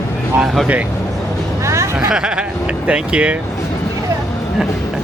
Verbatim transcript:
Ah, okay. Thank you.